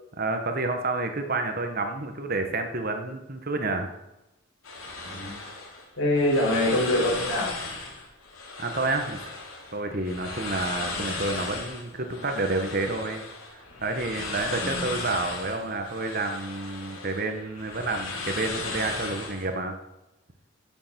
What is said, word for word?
Ờ, có gì hôm sau thì cứ qua nhà tôi ngắm một chút để xem tư vấn chút nhỉ. Thế dạo này công việc của thế nào? À tôi á, tôi thì nói chung là công việc tôi nó vẫn cứ túc tắc đều đều như thế thôi. Đấy thì đấy từ trước tôi bảo với ông là tôi làm về bên vẫn làm cái bên ô đê a cho giáo dục nghề nghiệp mà.